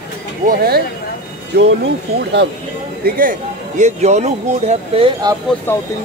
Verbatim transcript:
वो है Jonu food hub. ठीक है, ये जोनू फूड हब पे आपको साउथ